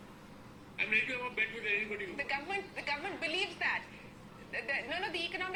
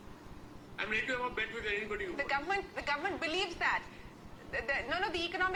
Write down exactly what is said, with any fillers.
I'm ready to have a bet with anybody. The government, the government believes that. The, the, no, no, the economic